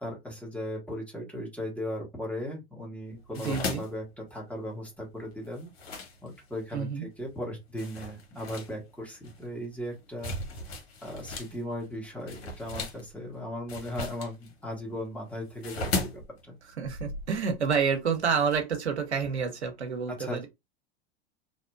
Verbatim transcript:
তার কাছে যেয়ে পরিচয়-টরিচয় দেওয়ার পরে উনি জি, জি। কোনরকমভাবে একটা থাকার ব্যবস্থা করে দিলেন। ওট হু, ওইখানে হু। থেকে পরের দিনে আবার ব্যাক করছি। তো এই যে একটা আ স্মৃতিময় বিষয় এটা আমার কাছে আমার মনে হয় আমার আজীবন মাথায় থেকে যাবে এই ব্যাপারটা। ভাই এরকম তো আমারও একটা ছোট কাহিনী আছে আপনাকে বলতে আচ্ছা। পারি।